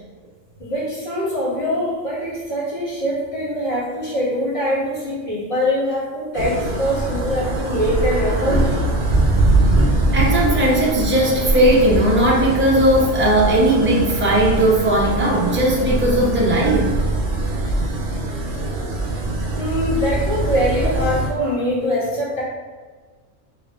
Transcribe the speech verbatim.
Which sounds obvious, but it's such a shift. You have to schedule time to see people, you have to text first, you have to make an effort. And some friendships just fade, you know, not because of uh, any big fight or falling out, just because of the life. Hmm, that was really hard for me to accept.